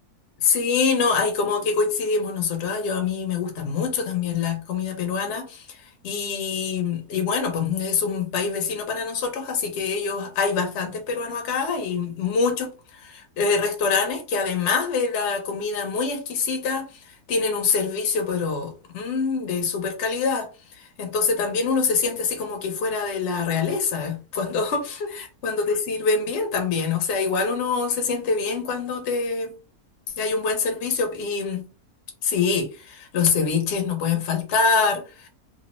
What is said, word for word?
Sí, no, ahí como que coincidimos nosotros. ¿Ah? Yo a mí me gusta mucho también la comida peruana y, y bueno, pues es un país vecino para nosotros, así que ellos hay bastantes peruanos acá y muchos eh, restaurantes que además de la comida muy exquisita, tienen un servicio pero mm, de super calidad. Entonces también uno se siente así como que fuera de la realeza cuando, cuando te sirven bien también. O sea, igual uno se siente bien cuando te hay un buen servicio y sí, los ceviches no pueden faltar.